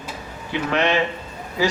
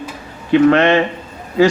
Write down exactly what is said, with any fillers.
कि मैं